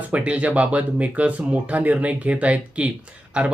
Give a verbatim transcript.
पटेलच्या बाबत मेकर्स मोठा निर्णय घेत आहेत की